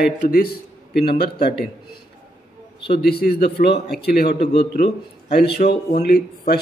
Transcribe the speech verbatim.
to this pin number thirteen. So this is the flow actually how to go through. I will show only first